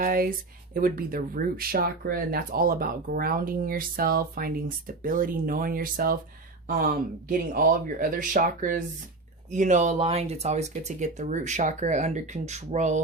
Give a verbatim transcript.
guys, it would be the root chakra, and that's all about grounding yourself, finding stability, knowing yourself, um, getting all of your other chakras, you know, aligned. It's always good to get the root chakra under control.